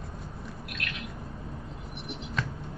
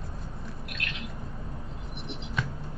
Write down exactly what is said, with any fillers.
(no speech)